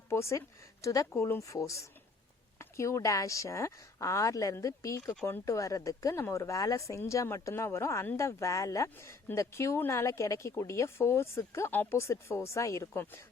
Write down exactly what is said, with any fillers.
opposite to the Coulomb force. Q dash R ல இருந்து P க்கு கொண்டு வரதுக்கு நம்ம ஒரு வேலை செஞ்சா மட்டும் தான் வரும். அந்த வேலை இந்த Q னால கிடைக்கக்கூடிய ஃபோர்ஸ்க்கு ஆப்போசிட் ஃபோர்ஸா இருக்கும்.